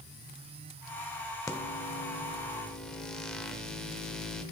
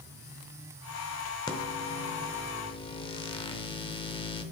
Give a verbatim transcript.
(no speech)